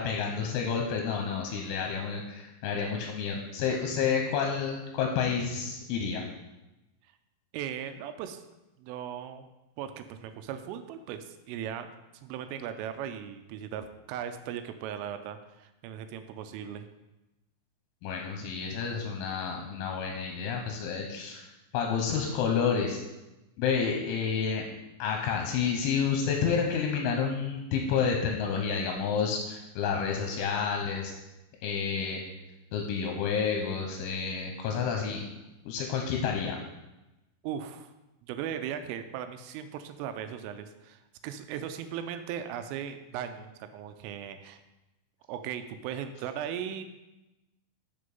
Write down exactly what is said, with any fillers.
pegando este golpe. No, no, sí, le daría, muy, me daría mucho miedo. ¿Usted, usted cuál, cuál país iría? Eh, no, pues yo, porque pues me gusta el fútbol, pues iría simplemente a Inglaterra y visitar cada estadio que pueda, la verdad, en ese tiempo posible. Bueno, sí, esa es una, una buena idea. Pues, eh, para gustos colores. Ve, eh, acá, si, si usted tuviera que eliminar un tipo de tecnología, digamos, las redes sociales, eh, los videojuegos, eh, cosas así, ¿usted cuál quitaría? Uf, yo creería que para mí cien por ciento las redes sociales. Es que eso eso simplemente hace daño. O sea, como que, ok, tú puedes entrar ahí.